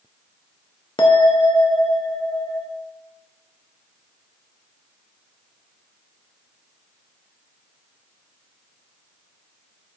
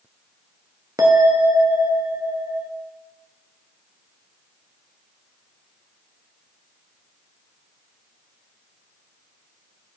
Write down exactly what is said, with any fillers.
(no speech)